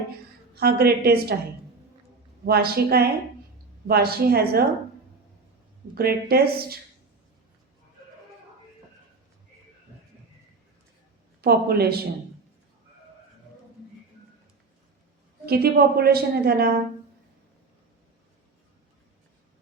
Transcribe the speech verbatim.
हा ग्रेटेस्ट आहे. वाशी काय, Vashi has a greatest population. किती पॉप्युलेशन आहे त्याला,